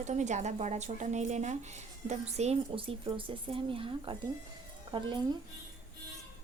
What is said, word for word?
तो हमें ज़्यादा बड़ा छोटा नहीं लेना है, एकदम सेम उसी प्रोसेस से हम यहाँ कटिंग कर लेंगे।